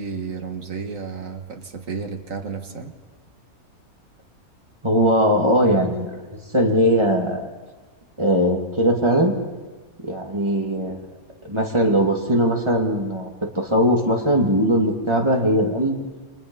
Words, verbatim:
رمزية فلسفية للكعبة نفسها؟ هو اه يعني حاسة اللي هي آه، كده فعلا. يعني مثلا لو بصينا مثلا في التصوف مثلا بيقولوا إن الكعبة هي القلب،